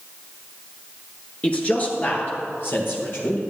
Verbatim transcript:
"It's just that," said Sir Richmond.